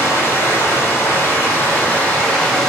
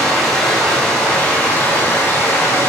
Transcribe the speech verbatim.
(no speech)